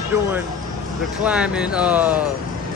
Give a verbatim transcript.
doing the climbing uh